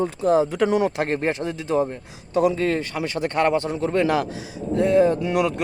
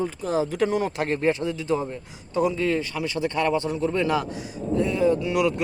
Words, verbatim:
দুটা ননদ থাকে, বিয়ের সাথে দিতে হবে, তখন কি স্বামীর সাথে খারাপ আচরণ করবে না ননদ